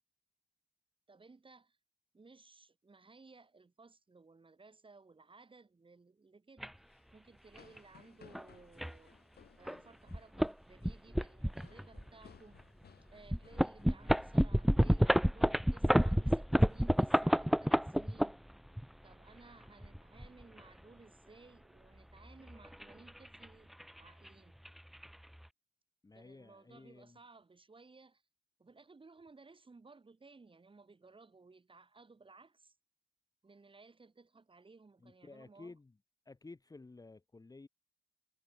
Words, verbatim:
طب انت مش مهيأ الفصل والمدرسة والعدد لل- لكده. ممكن تلاقي اللي عنده آه، فرط حركة ده بيجي بالمدربة بتاعته. آه، تلاقي اللي بيعمل صرع، تلاقي اللي مولود لسه عنده ست سنين بس عنده ثلاث سنين. طب انا هنتعامل مع دول ازاي ونتعامل مع ثمانين طفل عاقلين؟ ما كان هي الموضوع هي بيبقى صعب شوية. وفي الآخر بيروحوا مدارسهم برضو تاني، يعني هما بيجربوا ويتعقدوا بالعكس، لأن العيال كانت تضحك عليهم وكان انت يعملوا مواقف. اكيد اكيد في الكليه